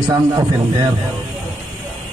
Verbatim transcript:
Isang offender.